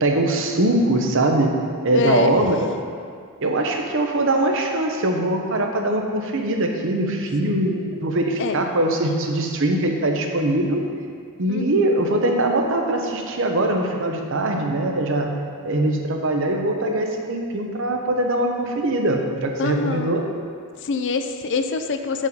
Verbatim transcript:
pega o suco, sabe? É, da É. obra. Eu acho que eu vou dar uma chance. Eu vou parar para dar uma conferida aqui no filme, vou verificar É. qual é o serviço de stream que ele está disponível. E Uhum. eu vou tentar botar para assistir agora no final de tarde, né? Já terminei de trabalhar e eu vou pegar esse tempinho para poder dar uma conferida, já que você Aham. recomendou. Sim, esse, esse eu sei que você